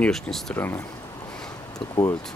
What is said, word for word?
внешней стороны. Такой вот